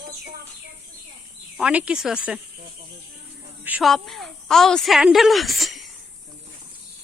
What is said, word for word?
অনেক কিছু আছে সব। ও স্যান্ডেল আছে।